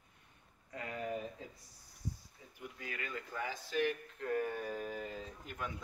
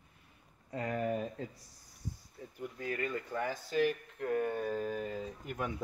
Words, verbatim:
Uh, it's it would be really classic, uh, even